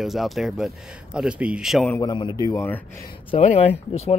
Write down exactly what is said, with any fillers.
videos out there, but I'll just be showing what I'm going to do on her. So anyway, just wanted